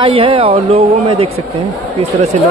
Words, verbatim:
आई है और लोगों में देख सकते हैं किस तरह से